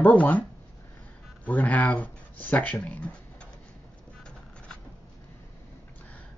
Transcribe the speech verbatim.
Number one, we're going to have sectioning.